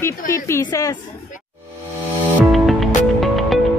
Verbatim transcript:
fifty pieces.